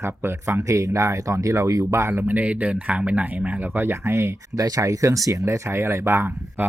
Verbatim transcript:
ครับเปิดฟังเพลงได้ตอนที่เราอยู่บ้านเราไม่ได้เดินทางไปไหนมาเราก็อยากให้ได้ใช้เครื่องเสียงได้ใช้อะไรบ้างก็